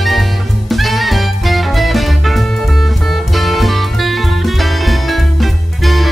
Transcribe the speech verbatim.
(no speech)